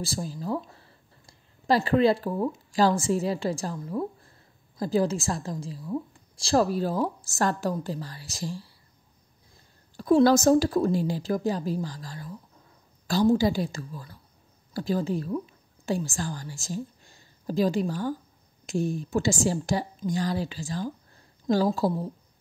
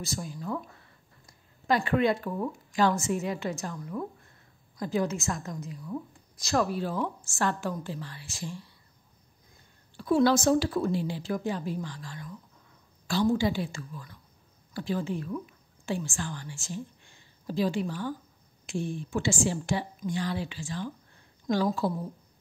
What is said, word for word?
ဆိုရင်တော့ pancreas ကိုရောင်စေတဲ့အတွက်ကြောင့်မလို့ငှက်ပျောသီးစားသုံးခြင်းကိုချော့ပြီးတော့စားသုံးသင့်ပါတယ်ရှင်အခုနောက်ဆုံးတစ်ခုအနေနဲ့ပြောပြပေးမှာကတော့ခေါင်းမူတတ်တဲ့သူပေါ့နော်ငှက်ပျောသီးကိုတိတ်မစားပါနဲ့ရှင်ငှက်ပျောသီးမှာဒီ potassium ဓာတ်များတဲ့အတွက်ကြောင့်နှလုံးခုန်မှု